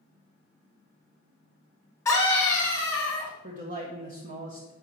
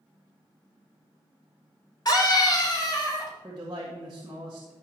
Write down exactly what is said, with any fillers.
Her delight in the smallest